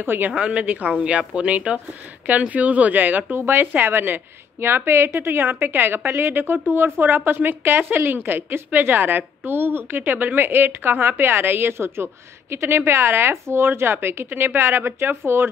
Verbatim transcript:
देखो यहाँ मैं दिखाऊंगी आपको, नहीं तो कंफ्यूज हो जाएगा। टू बाई सेवन है, यहाँ पे एट है, तो यहाँ पे क्या आएगा? पहले ये देखो टू और फोर आपस में कैसे लिंक है, किस पे जा रहा है? टू के टेबल में एट कहाँ पे आ रहा है, ये सोचो। कितने पे आ रहा है? फोर जा पे। कितने पे आ रहा है बच्चा? फोर